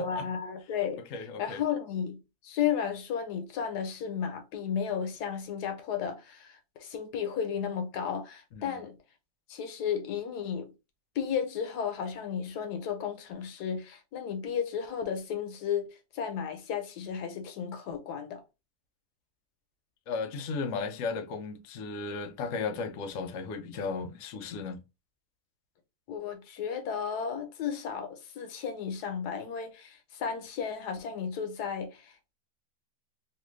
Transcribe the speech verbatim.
啊，对。OK 然 OK，后你虽然说你赚的是马币，没有像新加坡的新币汇率那么高，嗯但其实以你毕业之后，好像你说你做工程师，那你毕业之后的薪资在马来西亚其实还是挺可观的。呃，就是马来西亚的工资大概要在多少才会比较舒适呢？我觉得至少四千以上吧，因为三千好像你住在